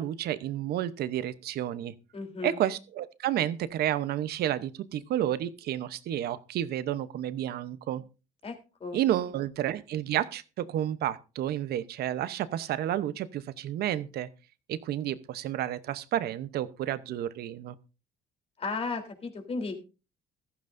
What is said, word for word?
luce in molte direzioni e Mh-mh. questo praticamente crea una miscela di tutti i colori che i nostri occhi vedono come bianco. Ecco. Inoltre, il ghiaccio compatto invece lascia passare la luce più facilmente e quindi può sembrare trasparente oppure azzurrino. Ah, capito, quindi